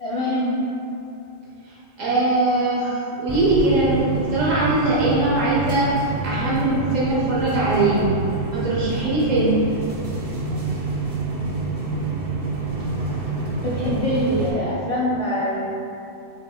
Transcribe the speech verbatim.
تمام. آه قوليلي كده، كنت انا قاعده زهقانه وعايزه احمل فيلم اتفرج عليه، ما ترشحيلي فيلم. بتحبي الافلام